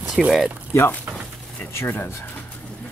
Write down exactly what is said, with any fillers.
to it. Yep, it sure does.